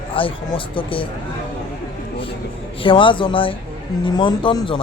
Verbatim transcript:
I সমস্তকে সেৱা জনাই নিমন্ত্ৰণ জনাই